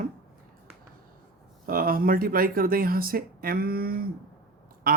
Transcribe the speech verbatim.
multiply कर दें यहाँ से, एम